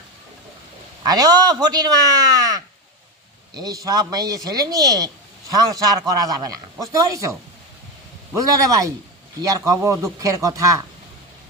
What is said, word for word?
আরে ও ফটির মা, এই সব মেয়ে ছেলে নিয়ে সংসার করা যাবে না, বুঝতে পারিস? বুঝলে রে ভাই, কি আর কব দুঃখের কথা।